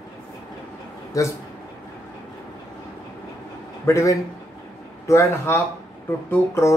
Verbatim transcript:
just between two and a half to two crore